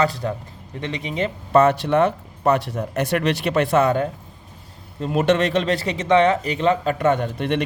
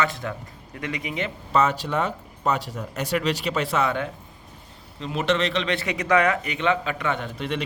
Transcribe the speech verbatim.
पाँच हज़ार, इधर लिखेंगे पाँच लाख पाँच हज़ार। एसेट बेच के पैसा आ रहा है। तो मोटर व्हीकल बेच के कितना आया, एक लाख अठारह हज़ार, तो इधर